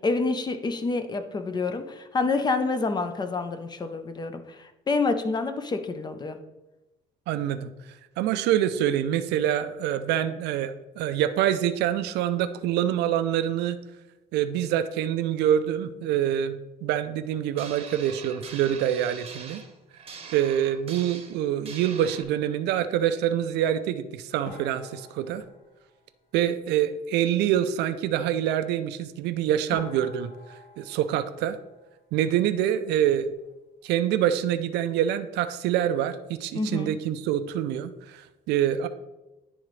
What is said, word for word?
Evin işi, işini yapabiliyorum. Hem de kendime zaman kazandırmış olabiliyorum. Benim açımdan da bu şekilde oluyor. Anladım. Ama şöyle söyleyeyim. Mesela e, ben e, e, yapay zekanın şu anda kullanım alanlarını e, bizzat kendim gördüm. E, Ben dediğim gibi Amerika'da yaşıyorum, Florida eyaletinde. E, Bu e, yılbaşı döneminde arkadaşlarımızı ziyarete gittik San Francisco'da. Ve e, elli yıl sanki daha ilerideymişiz gibi bir yaşam gördüm e, sokakta. Nedeni de e, kendi başına giden gelen taksiler var. Hiç Hı hı. içinde kimse oturmuyor. E,